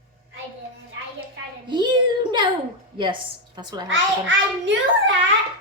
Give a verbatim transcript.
I didn't. I just tried to. You know. Yes, that's what I have I, to do. I knew that.